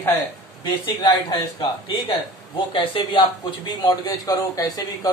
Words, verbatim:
है, basic right है इसका, ठीक है। वो कैसे भी आप कुछ भी मॉर्गेज करो, कैसे भी करो